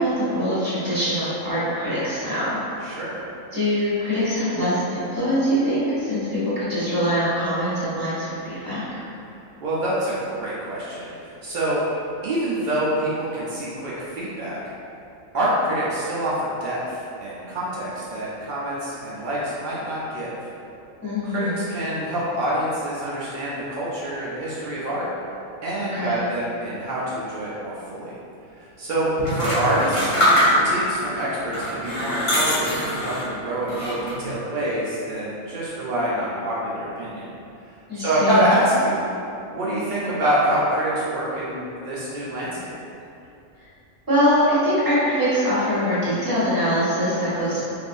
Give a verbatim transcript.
multiple traditional art critics now. Do critics have less influence, you think, since people can just rely on comments and likes for feedback? Mm-hmm. Okay. So, for artists, critiques from experts can be more informative and help them grow in more detailed ways than just relying on popular opinion. So, I've got to ask you, what do you think about how critics work in this new landscape? Well, I think art critics offer more detailed analysis that goes